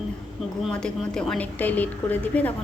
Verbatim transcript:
ঘুমাতে ঘুমাতে অনেকটাই লেট করে দিবে, তখন